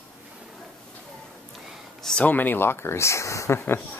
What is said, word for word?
So many lockers.